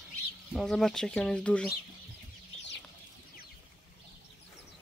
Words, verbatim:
No zobaczcie, jaki on jest duży.